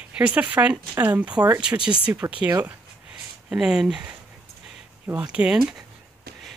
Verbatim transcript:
Here's the front um, porch, which is super cute. And then you walk in,